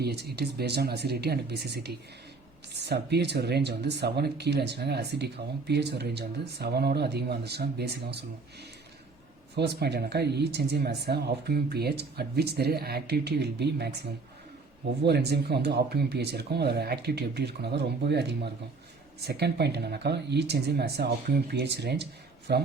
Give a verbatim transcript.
pH. It is based on acidity and basicity. pH ஒரு range வந்து செவனுக்கு கீழே இருந்துச்சுனாங்க அசிடிக்காகவும், pH ஒரு ரேஞ்ச் வந்து செவனோட அதிகமாக இருந்துச்சுன்னா பேசிக்காகவும் சொல்லுவோம். ஃபர்ஸ்ட் பாயிண்ட் என்னக்கா, each enzyme has a optimum pH at which their activity will be maximum. ஒவ்வொரு என்சைமுக்கும் வந்து ஆப்டிமம் pH இருக்கும், அதோட ஆக்டிவிட்டி எப்படி இருக்குனாக்கா ரொம்பவே அதிகமாக இருக்கும். செகண்ட் பாயிண்ட் என்னன்னாக்கா, each enzyme has a optimum pH range